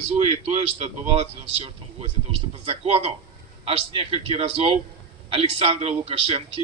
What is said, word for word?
Зуе тое, што адбывалася ў девяносто четвёртым годзе, потому што по закону аж некалькі разоў Александра Лукашэнкі